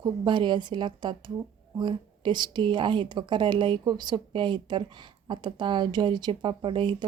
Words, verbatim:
खूप भारी असे लागतात व टेस्टी आहेत व करायलाही खूप सोपे आहेत. तर आता ता ज्वारीचे पापड ही